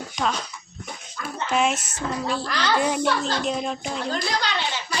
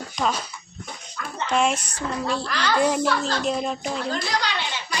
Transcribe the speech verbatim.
Guys നമ്മൾ ഇത് തന്നെ വീഡിയോയിലോട്ട് വരും.